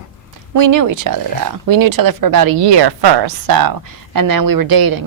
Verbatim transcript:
We knew each other, though. We knew each other for about a year first, so, and then we were dating.